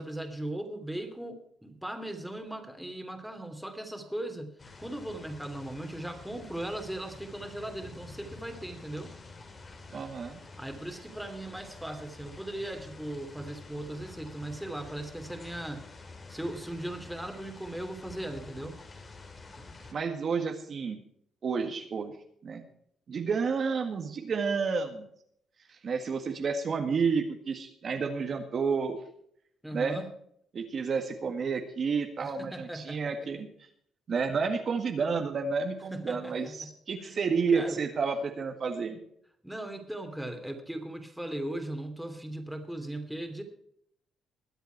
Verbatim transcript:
precisar de ovo, bacon, parmesão e, maca e macarrão. Só que essas coisas, quando eu vou no mercado normalmente, eu já compro elas e elas ficam na geladeira, então sempre vai ter, entendeu? Uhum. Aí por isso que pra mim é mais fácil, assim. Eu poderia, tipo, fazer isso com outras receitas, mas sei lá, parece que essa é a minha... Se, eu, se um dia eu não tiver nada pra me comer, eu vou fazer ela, entendeu? Mas hoje, assim, hoje, hoje, né? Digamos, digamos, né? Se você tivesse um amigo que ainda não jantou, uhum. né? E quisesse comer aqui e tal, uma jantinha aqui, né? Não é me convidando, né? Não é me convidando, mas o que, que seria cara, que você estava pretendendo fazer? Não, então, cara, é porque, como eu te falei, hoje eu não tô afim de ir pra cozinha, porque de